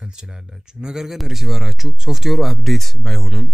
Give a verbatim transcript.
እንችላላችሁ ነገር ግን ሪሲቨራችሁ ሶፍትዌሩ አፕዴት ባይሆንም